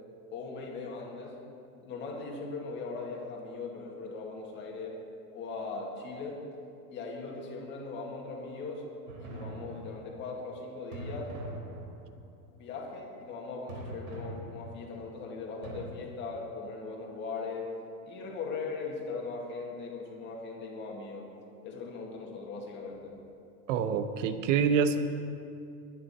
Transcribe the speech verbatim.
o me veo antes. Normalmente yo siempre me voy ahora a viajes amigos, sobre todo a Buenos Aires o a Chile, y ahí lo que siempre nos vamos entre amigos, nos vamos durante cuatro o cinco días, viaje, y nos vamos a conocer, tenemos una fiesta, nosotros salir de bastante fiesta, comer en nuevos lugares, y recorrer, y visitar a nueva gente, y conocer nueva gente y nuevos amigos. Eso es lo que nos gusta a nosotros, básicamente. Ok, ¿qué dirías